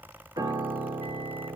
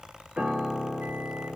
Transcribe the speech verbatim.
(no speech)